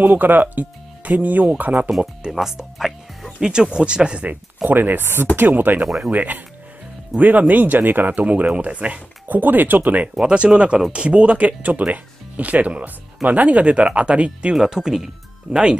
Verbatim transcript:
ものから行ってみようかなと思ってますと。はい。一応こちらですね。これね、すっげえ重たいんだ、これ、上。上がメインじゃねえかなって思うぐらい重たいですね。ここでちょっとね、私の中の希望だけ、ちょっとね、行きたいと思います。まあ何が出たら当たりっていうのは特にないんです。